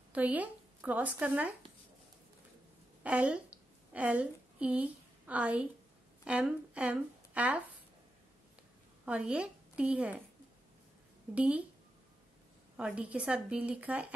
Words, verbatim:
तो ये क्रॉस करना है, L L E I am M F, और ये टी है, डी और डी के साथ बी लिखा है,